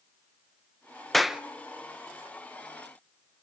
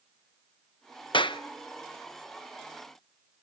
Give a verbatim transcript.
(no speech)